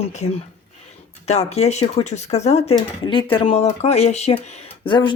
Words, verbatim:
Так, я ще хочу сказати, літр молока, я ще завжди